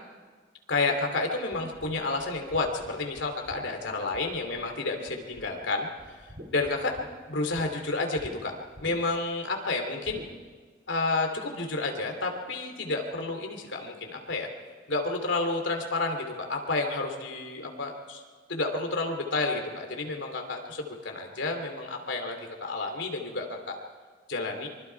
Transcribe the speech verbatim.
kayak Kakak itu memang punya alasan yang kuat, seperti misal Kakak ada acara lain yang memang tidak bisa ditinggalkan, dan Kakak berusaha jujur aja gitu, Kak. Memang apa ya, mungkin, eee, cukup jujur aja, tapi tidak perlu ini sih, Kak, mungkin apa ya, nggak perlu terlalu transparan gitu, Kak, apa yang harus di apa, s tidak perlu terlalu detail gitu, Kak. Jadi memang Kakak tuh sebutkan aja memang apa yang lagi Kakak alami dan juga Kakak jalani,